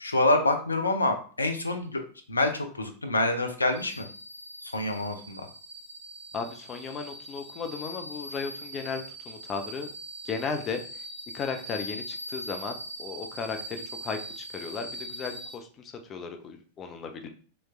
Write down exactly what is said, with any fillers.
Şu aralar bakmıyorum ama en son gö- Mel çok bozuktu. Mel'e nerf gelmiş mi? Son Yamanote'unda. Abi son Yama notunu okumadım ama bu Riot'un genel tutumu tavrı genelde bir karakter yeni çıktığı zaman o, o karakteri çok hype'lı çıkarıyorlar. Bir de güzel bir kostüm satıyorlar o- onunla birlikte.